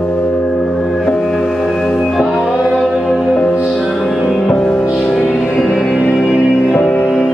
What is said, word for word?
(no speech)